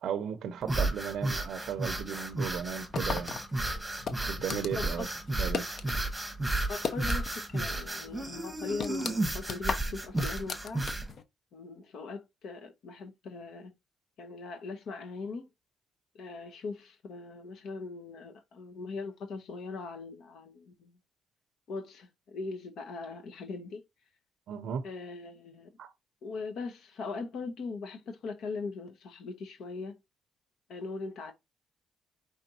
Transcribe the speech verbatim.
او ممكن حتى قبل ما انام اشغل فيديو من دول وانام كده يعني. انت بتعملي ايه في الأوقات؟ أطفال نفس الكلام يعني هو تقريبا الفترة دي بشوف أفلام وبتاع في أوقات بحب يعني لا لا أسمع أغاني لا أشوف مثلا ما هي المقاطع الصغيرة على على الواتس ريلز بقى الحاجات دي اها آه، وبس في أوقات برضو بحب أدخل أكلم صاحبتي شوية آه، نور انت